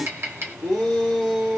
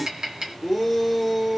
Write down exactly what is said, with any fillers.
Ooh.